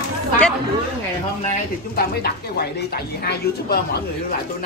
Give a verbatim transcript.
Chết. Ngày hôm nay thì chúng ta mới đặt cái quầy đi, tại vì hai YouTuber mỗi người lại tôi